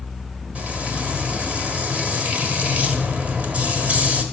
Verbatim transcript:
(no speech)